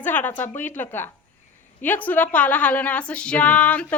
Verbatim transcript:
झाडाचा बघितलं का एक सुद्धा पाला हालना, असं शांत